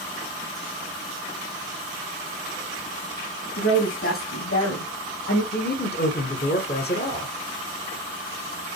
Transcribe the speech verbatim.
Very disgusting, very. And you didn't open the door for us at all.